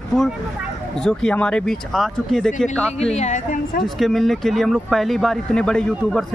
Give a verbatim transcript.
जो कि हमारे बीच आ चुकी है। देखिए काफी जिसके मिलने के लिए हम लोग पहली बार इतने बड़े यूट्यूबर से